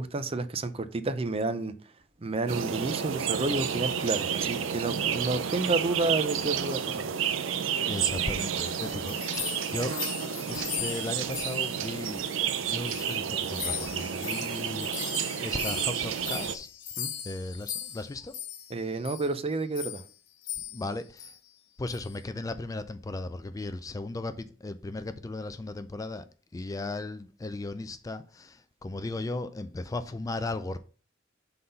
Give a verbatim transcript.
gustan son las que son cortitas y me dan, me dan un inicio, un desarrollo y un final claro. Así que no, no tenga duda de que voy a tomar. Exactamente, ético. Yo este, el año pasado vi, no sé un poco con rápido, vi esta House of Cards. ¿Mm? Eh, ¿la, has, ¿La has visto? Eh, no, pero sé de qué trata. Vale. Pues eso, me quedé en la primera temporada porque vi el segundo capi- el primer capítulo de la segunda temporada y ya el, el guionista, como digo yo, empezó a fumar algo